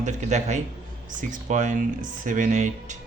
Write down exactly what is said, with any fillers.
আমাদেরকে দেখাই six point seven eight